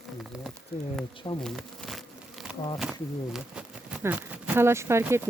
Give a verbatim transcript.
Güzel. Ee, çamur, ağaç böyle. Ha, talaş fark etmiyor.